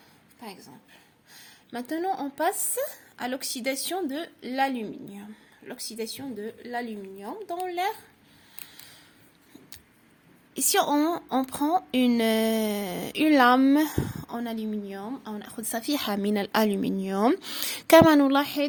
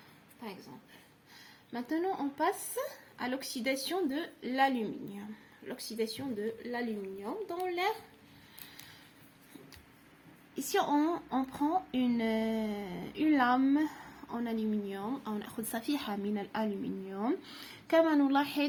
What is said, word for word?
par exemple. Maintenant, on passe à l'oxydation de l'aluminium. L'oxydation de l'aluminium dans l'air. Ici, on, on prend une, une lame en aluminium. On a صفيحة من الألومنيوم. كما نلاحظ